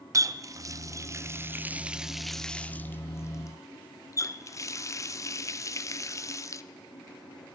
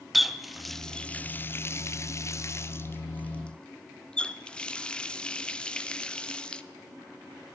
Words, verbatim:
(no speech)